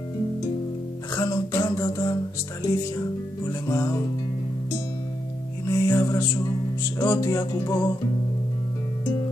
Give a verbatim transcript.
Με χάνω πάντα όταν στα αλήθεια πολεμάω. Είναι η άβρα σου σε ό,τι ακουμπώ.